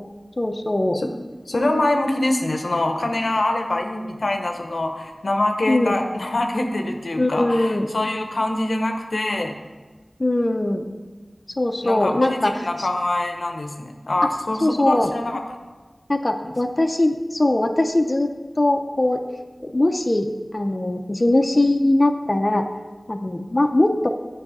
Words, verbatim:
そうそそ、それは前向きですね。その、お金があればいいみたいな、その、怠う。けた、うん。怠けてるっていううか、ん。そういう感じじゃなくて、うん。そうそう。なんかポなんか、ジティブな考えなんですね。あ、あ、そ、そうそこは知らなそかなんかったです。私、そう、私ずっと、こう、もし、あの、地主になったら、あの、ま、もっと